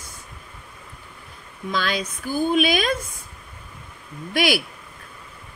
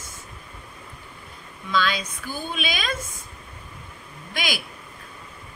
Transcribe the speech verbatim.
My school is big.